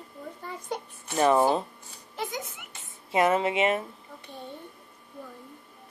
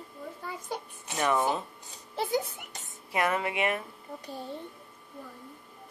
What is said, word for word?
Four, five, six. No. Is it six? Count them again. Okay. One.